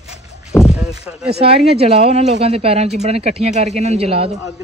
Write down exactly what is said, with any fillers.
ਇਹ ਸਾਰੀਆਂ ਜਲਾਓ ਨਾ, ਲੋਕਾਂ ਦੇ ਪੈਰਾਂ 'ਚ ਚਿੰਬੜਾਂ ਇਕੱਠੀਆਂ ਕਰਕੇ ਇਹਨਾਂ ਨੂੰ ਜਲਾ ਦਿਓ।